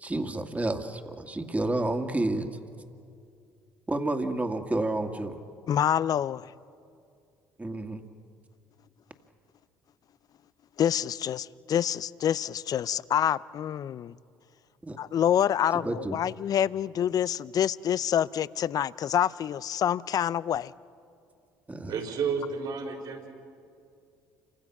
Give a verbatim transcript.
She was a mess. She killed her own kids. What mother you know gonna kill her own children? My Lord. Mm-hmm. This is just, this is, this is just, I, mm, Lord, I don't know why you had me do this, this, this subject tonight, because I feel some kind of way. It shows demonic